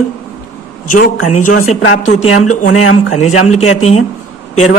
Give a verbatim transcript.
जो खनिजों से प्राप्त होते हैं अम्ल उन्हें हम खनिज अम्ल कहते हैं।